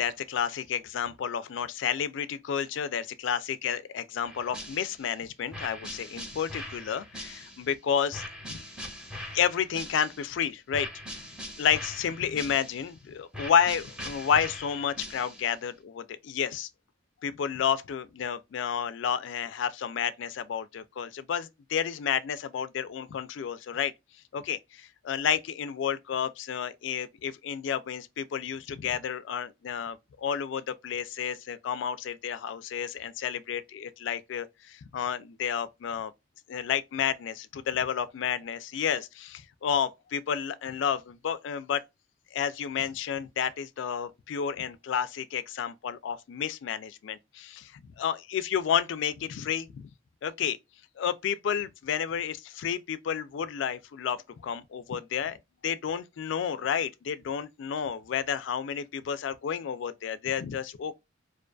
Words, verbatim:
That's a classic example of not celebrity culture. That's a classic uh, example of mismanagement, I would say, in particular, because everything can't be free, right? Like simply imagine uh, why why so much crowd gathered over there. Yes, people love to you know, you know, lo- uh, have some madness about their culture, but there is madness about their own country also, right? Okay, uh, like in world cups, uh, if, if India wins, people used to gather uh, uh, all over the places, uh, come outside their houses and celebrate it like uh, uh, they are uh, like madness, to the level of madness. Yes, oh, people lo- love, but, uh, but as you mentioned, that is the pure and classic example of mismanagement. Uh, if you want to make it free, okay, uh, people, whenever it's free, people would like love to come over there. They don't know, right? They don't know whether how many people are going over there. They are just, oh,